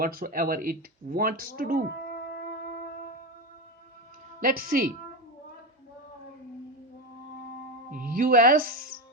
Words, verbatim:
whatsoever it wants to do. Let's see. U S